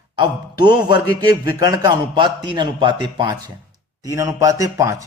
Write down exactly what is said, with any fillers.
अब दो वर्ग के विकर्ण का अनुपात तीन अनुपाते पांच है, तीन अनुपाते पांच।